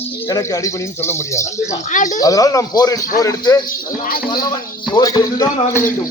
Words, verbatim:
எனக்கு அடிபணின்னு சொல்ல முடியாது. அதனால நாம் போர் போர் எடுத்து இதுதான் ஆக வேண்டும்.